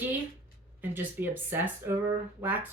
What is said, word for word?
and just be obsessed over wax